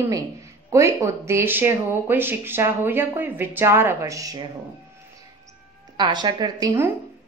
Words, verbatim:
में कोई उद्देश्य हो, कोई शिक्षा हो या कोई विचार अवश्य हो। आशा करती हूँ